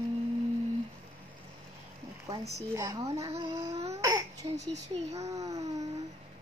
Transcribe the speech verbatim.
嗯，没关系啦，好啦，好，全是水哈。